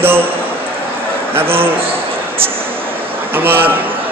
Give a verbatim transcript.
এবং আমার